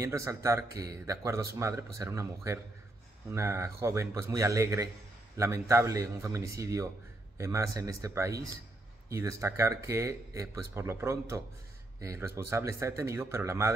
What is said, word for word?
Bien resaltar que, de acuerdo a su madre, pues era una mujer, una joven pues muy alegre, lamentable, un feminicidio eh, más en este país, y destacar que eh, pues por lo pronto eh, el responsable está detenido, pero la madre